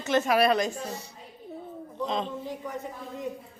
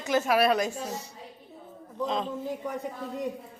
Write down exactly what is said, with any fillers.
সারে হালাইছে